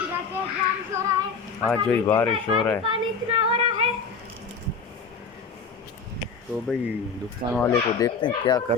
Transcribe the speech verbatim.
आज जो ही बारिश हो रहा है तो भाई दुकान वाले को देखते हैं क्या कर